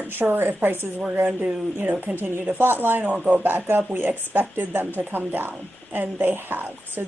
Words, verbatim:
sure if prices were going to, you know, continue to flatline or go back up. We expected them to come down, and they have. So